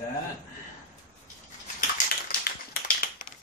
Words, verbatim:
that.